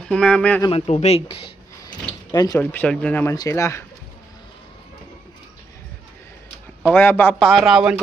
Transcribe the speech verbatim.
Mamaya naman tubig. Yan, solve-solve na naman sila. O kaya baka paarawan ko